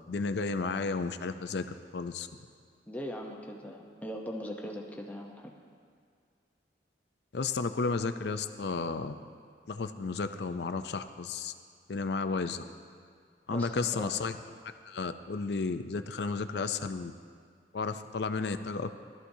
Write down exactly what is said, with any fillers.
الدنيا جاية معايا ومش عارف أذاكر خالص. ليه يا عم كده؟ ايه اخبار مذاكرتك كده يا عم الحاج؟ يا اسطى أنا كل ما أذاكر يا اسطى أتلخبط في المذاكرة ومعرفش أحفظ. الدنيا معايا بايظة. يا عندك يا اسطى اسطى نصايح حاجة تقول لي إزاي تخلي المذاكرة أسهل وأعرف أطلع منها إنتاج أكتر؟